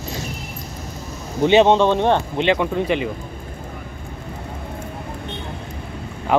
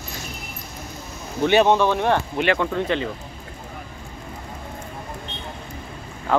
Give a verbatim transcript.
बुलिया बंद हेनी बा बुलिया कंटिन्यू चलियो।